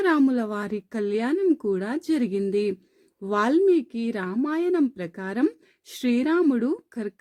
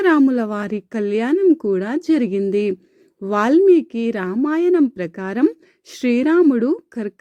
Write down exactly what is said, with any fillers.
రాముల వారి కళ్యాణం కూడా జరిగింది. వాల్మీకి రామాయణం ప్రకారం శ్రీరాముడు కర్క